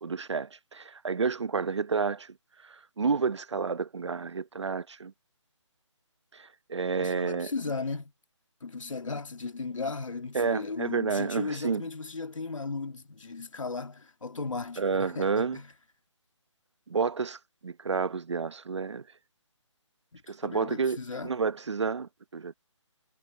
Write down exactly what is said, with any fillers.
o do chat. Aí gancho com corda retrátil, luva de escalada com garra retrátil. É... Você não vai precisar, né? Porque você é gato, você já tem garra. Eu não sei, é, é verdade. O objetivo é exatamente você já tem uma luva de escalar automática. Uh-huh. Botas de cravos de aço leve. Acho que essa bota aqui não vai precisar, porque eu já